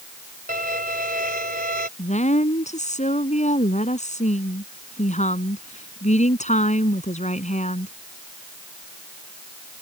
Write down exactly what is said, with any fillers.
Then to Sylvia let us sing, he hummed, beating time with his right hand.